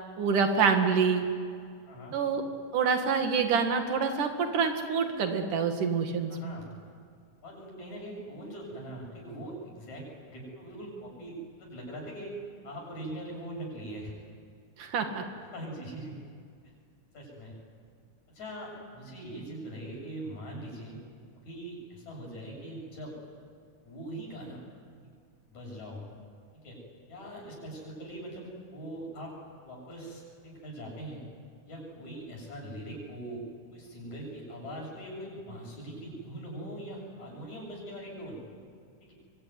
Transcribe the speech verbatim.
पूरा फैमिली। तो थोड़ा-सा ये गाना थोड़ा-सा आपको ट्रांसपोर्ट कर देता है उस इमोशंस में। हाँ, और कहीं न कहीं वो जो था ना, ठीक है, वो एग्ज़ैक्ट डिट्टो बिल्कुल कॉपी मतलब लग रहा था कि आप ओरिजिनल है, वो नकली है। हाँ जी, सच में। अच्छा, मुझे ये चीज़ बताइए कि मान लीजिए कभी ऐसा हो जाए कि जब वो ही गाना एक बज रहा हो, ठीक है? क्या स्पेसिफ़िकली मतलब वो आप वापस अपने घर जाते हैं या कोई ऐसा लिरिक हो, कोई सिंगर की आवाज़ हो या कोई बाँसुरी की धुन हो या हारमोनियम बजने वाली टोन, ठीक है?